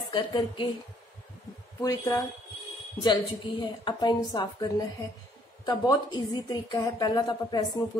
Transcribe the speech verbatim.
कर करके पूरी तरह जल चुकी है। आपां इनू साफ करना है। तो बहुत ईजी तरीका है। पहला तो आप प्रैस नू